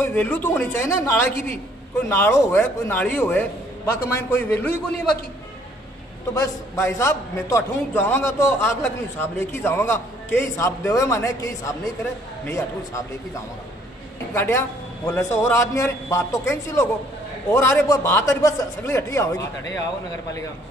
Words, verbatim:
कोई वेल्यू तो होनी चाहिए ना नाड़ा की भी, कोई नाड़ो है कोई नाड़ी हो है, बाकी माइन कोई वेल्यू ही को नहीं बाकी। तो बस भाई साहब मैं तो अठूँ जाऊँगा तो आग लगनी हिसाब लेके जाऊँगा, के हिसाब देवे माने के हिसाब नहीं करे मैं अठूँ हिसाब लेके जाऊँगा। गाड़िया बोले से और आदमी अरे बात तो कैंसिल होगो और अरे वो बात अरे बस सगली हटी आओगी नगर पालिका।